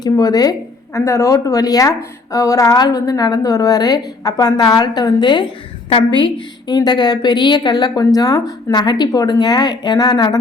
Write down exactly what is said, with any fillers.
இருக்கும்போது அந்த ரோட்டு வழியாக ஒரு ஆள் வந்து நடந்து வருவார். அப்போ அந்த ஆள்கிட்ட வந்து, தம்பி இந்த பெரிய கல்லை கொஞ்சம் நகட்டி போடுங்க, ஏன்னா நட